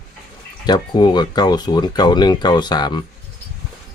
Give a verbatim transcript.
จับคู่กับเก้าศูนย์เก้าหนึ่งเก้าสาม